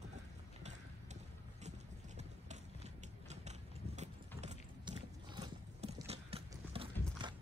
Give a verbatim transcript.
(no speech)